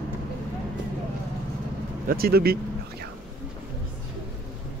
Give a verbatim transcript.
Merci Dobby. Regarde.